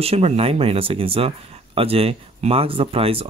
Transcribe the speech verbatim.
Question number nine मा हेर्न सकिन्छ अजय marks the price